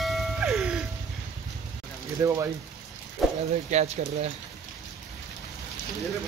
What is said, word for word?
ये देखो भाई कैसे कैच कर रहा है।